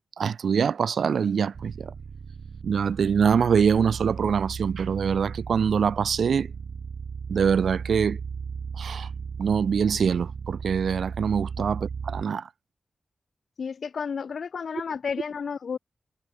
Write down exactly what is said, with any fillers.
a estudiar, pasarla y ya, pues ya. Ya te nada más veía una sola programación, pero de verdad que cuando la pasé, de verdad que no vi el cielo, porque de verdad que no me gustaba, pero para nada. Sí, es que cuando creo que cuando una materia no nos gusta